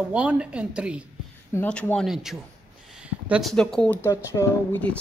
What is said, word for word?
one and three, not one and two. That's the code that uh, we did